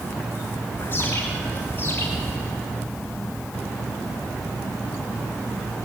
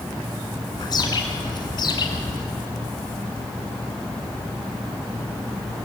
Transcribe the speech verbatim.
(no speech)